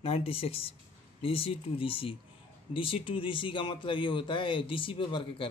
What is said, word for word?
Ninety six DC to DC. DC to DC का मतलब ये होता है डीसी पे वर्क कर